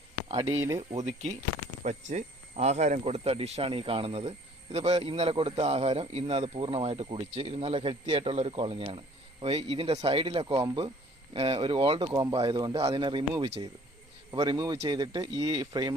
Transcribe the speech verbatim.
അടിയിൽ ഒതുക്കി വെച്ച് ആഹാരം കൊടുത്ത ഡിഷാണ് ഈ കാണുന്നത്. ഇതിപ്പോൾ ഇന്നലെ കൊടുത്ത ആഹാരം ഇന്ന് അത് പൂർണ്ണമായിട്ട് കുടിച്ച് ഇത് നല്ല ഹെൽത്തി ആയിട്ടുള്ളൊരു കോളനിയാണ്. അപ്പോൾ ഇതിൻ്റെ സൈഡിലെ കോമ്പ് ഒരു ഓൾഡ് കോമ്പ് ആയതുകൊണ്ട് അതിനെ റിമൂവ് ചെയ്തു. അപ്പോൾ റിമൂവ് ചെയ്തിട്ട് ഈ ഫ്രെയിം